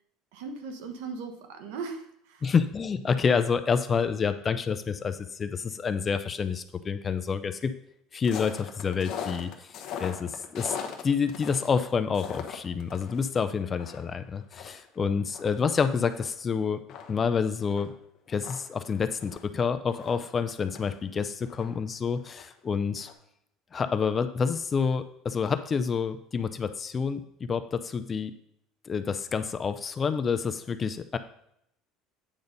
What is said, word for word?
Hempels unterm Sofa, ne? Okay, also erstmal, ja, danke schön, dass du mir das alles erzählt. Das ist ein sehr verständliches Problem, keine Sorge. Es gibt viele Leute auf dieser Welt, die es ist es die die das Aufräumen auch aufschieben. Also, du bist da auf jeden Fall nicht alleine. Und, äh, du hast ja auch gesagt, dass du normalerweise so, wie heißt es, auf den letzten Drücker auch aufräumst, wenn zum Beispiel Gäste kommen und so. Und ha aber wa was ist so, also, habt ihr so die Motivation überhaupt dazu, die äh, das Ganze aufzuräumen oder ist das wirklich